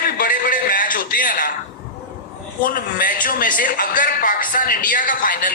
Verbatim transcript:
भी बड़े बड़े मैच होते हैं ना, उन मैचों में से अगर पाकिस्तान इंडिया का फाइनल